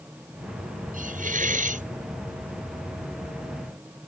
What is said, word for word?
(no speech)